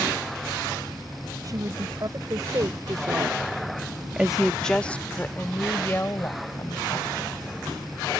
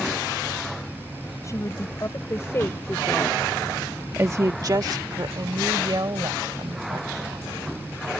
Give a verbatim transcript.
She would be perfectly safe, he said, as he had just her own new Yale latch on the catch.